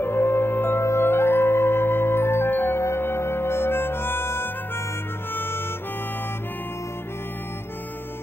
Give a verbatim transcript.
(no speech)